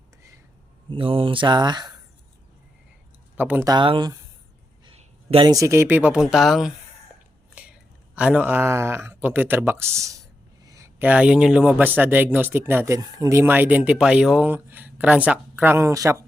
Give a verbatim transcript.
nung sa papuntang galing C K P papuntang ano uh, computer box. Kaya yun yung lumabas sa diagnostic natin. Hindi ma-identify yung crankshaft